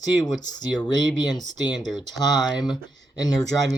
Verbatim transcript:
See what's the Arabian Standard Time, and they're driving